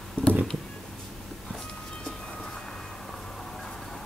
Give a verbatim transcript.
이렇게